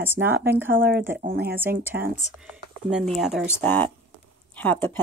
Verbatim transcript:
has not been colored, that only has ink tints, and then the others that have the